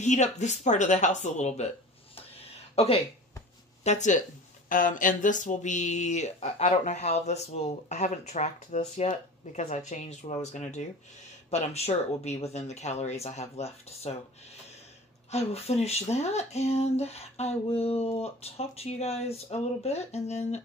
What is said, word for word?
heat up this part of the house a little bit. Okay, that's it. Um, and this will be, I don't know how this will, I haven't tracked this yet because I changed what I was going to do. But I'm sure it will be within the calories I have left. So I will finish that and I will talk to you guys a little bit and then